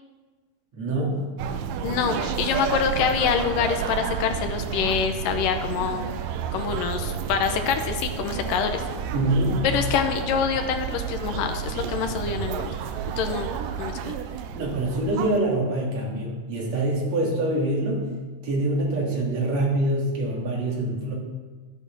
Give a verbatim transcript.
No. No, y yo me acuerdo que había lugares para secarse los pies, había como, como unos para secarse, sí, como secadores. Pero es que a mí, yo odio tener los pies mojados, es lo que más odio en el mundo. Entonces no, no me seco. No, pero si uno lleva la ropa de cambio y está dispuesto a vivirlo, tiene una atracción de rápidos que van varios en un flow.